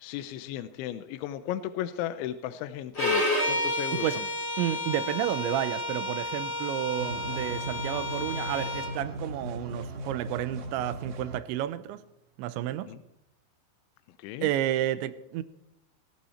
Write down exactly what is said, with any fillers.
Sí, sí, sí, entiendo. ¿Y como cuánto cuesta el pasaje en tren? ¿Cuántos euros Pues, son? mm, depende a dónde vayas, pero por ejemplo, de Santiago a Coruña, a ver, están como unos, ponle cuarenta, cincuenta kilómetros, más o menos. Ujú. Ok. Eh, te-